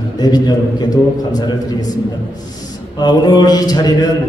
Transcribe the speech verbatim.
내빈 여러분께도 감사를 드리겠습니다. 아, 오늘 이 자리는